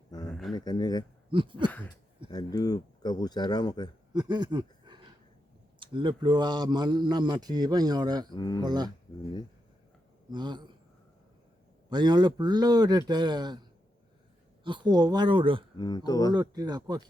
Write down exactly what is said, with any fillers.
Ah, kani kani kay. Aduh, kabusara mo kay. Le plua man na matli ba nyora kola. Na. Ba nyo le plua de ta. Aku waru do. Hmm, tu. Lo tidak kuat.